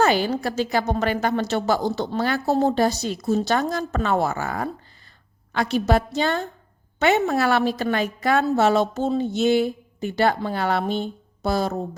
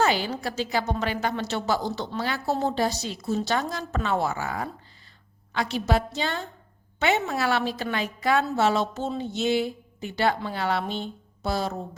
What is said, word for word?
Lain ketika pemerintah mencoba untuk mengakomodasi guncangan penawaran, akibatnya P mengalami kenaikan walaupun Y tidak mengalami perubahan.